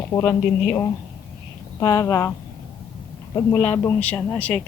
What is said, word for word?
kuran din hiyo para pag mulabong siya na siya